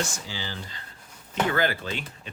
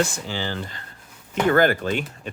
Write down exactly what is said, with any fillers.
And theoretically, it's